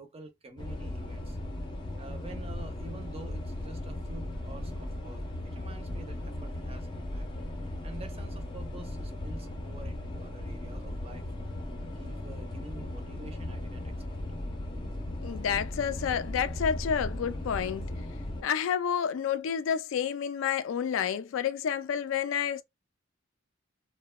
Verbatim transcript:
local community events. Uh, when uh, even though it's just a few hours of work, it reminds me that effort has impact, and that sense of purpose spills over into other areas of life, uh, giving me motivation I didn't expect. That's a, su- that's such a good point. I have uh, noticed the same in my own life. For example, when I